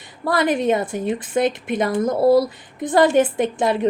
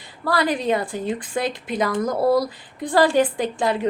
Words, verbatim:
Maneviyatın yüksek, planlı ol, güzel destekler gör.